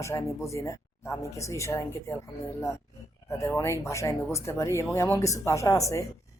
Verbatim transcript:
ভাষা আমি বুঝি না, আমি কিছু ইশারা ইঙ্গিতে আলহামদুলিল্লাহ তাদের অনেক ভাষায় আমি বুঝতে পারি, এবং এমন কিছু ভাষা আছে